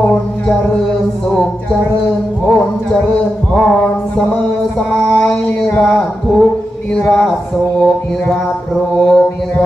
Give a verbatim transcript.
พรเจริญสุขเจริญพรเจริญพรเสมอสมัยนิราชทุกข์นิราชโศกนิราชโรค